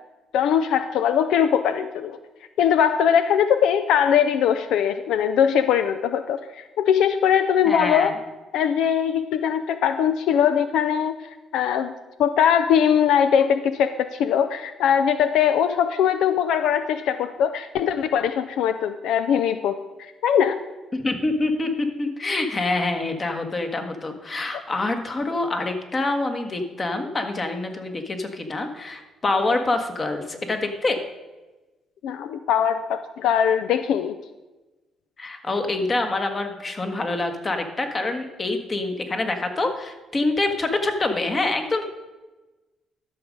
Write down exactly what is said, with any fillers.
জনস্বার্থ বা লোকের উপকারের জন্য, কিন্তু বাস্তবে দেখা যেত কি তাদেরই দোষ হয়ে মানে দোষে পরিণত হতো। বিশেষ করে তুমি বলো যে কি যেন একটা কার্টুন ছিল যেখানে আহ ছোটা ভীম না এই টাইপের কিছু একটা ছিল, আহ যেটাতে ও সবসময় তো উপকার করার চেষ্টা করতো, কিন্তু বিপদে সবসময় তো আহ, ভীমই পড়তো, তাই না? হ্যাঁ হ্যাঁ, এটা হতো এটা হতো। আর ধরো আরেকটাও আমি দেখতাম, আমি জানি না তুমি দেখেছো কিনা, পাওয়ার পাফ গার্লস, এটা দেখতে? না, আমি পাওয়ার পাফ গার্ল দেখিনি। ও, এইটা আমার আমার ভীষণ ভালো লাগতো আরেকটা, কারণ এই তিন এখানে দেখাতো তিনটে ছোট ছোট্ট মেয়ে, হ্যাঁ একদম